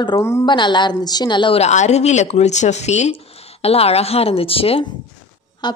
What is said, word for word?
ரொம்ப நல்லா இருந்துச்சு. நல்ல ஒரு அருவியில் குளிச்ச ஃபீல், நல்லா அழகாக இருந்துச்சு.